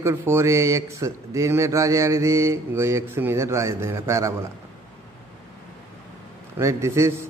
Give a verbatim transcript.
four ए x देని మీద draw చేయాలి ఇది ఇంకో x మీద డ్రా చేద్దాం ఇలా పారాబోలా రైట్ దిస్ ఇస్